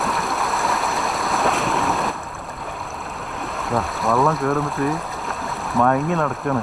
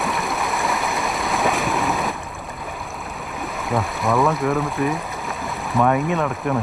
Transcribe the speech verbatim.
വെള്ളം കയറുന്നിട്ട് മയങ്ങി നടക്കാണ്.